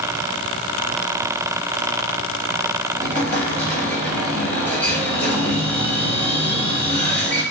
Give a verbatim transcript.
(no speech)